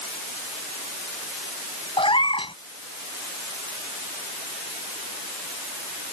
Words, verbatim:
(no speech)